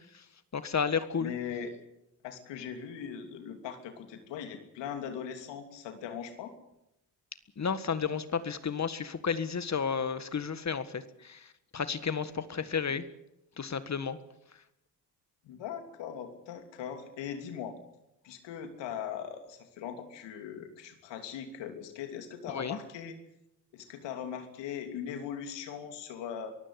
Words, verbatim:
Donc ça a l'air cool. Mais à ce que j'ai vu, le le parc à côté de toi, il est plein d'adolescents. Ça te dérange pas? Non, ça me dérange pas parce que moi je suis focalisé sur euh, ce que je fais en fait. Pratiquer mon sport préféré, tout simplement. D'accord, d'accord. Et dis-moi, puisque t'as, ça fait longtemps que tu, que tu pratiques le skate, est-ce que tu as Oui. remarqué, est-ce que tu remarqué une évolution sur, euh,